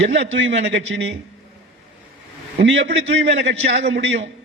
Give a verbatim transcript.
என்ன தூய்மையான கட்சி? நீ நீ எப்படி தூய்மையான கட்சி ஆக முடியும்?